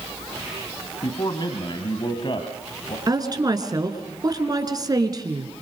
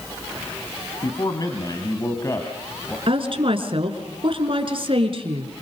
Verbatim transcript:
Before midnight, he woke up. As to myself, what am I to say to you?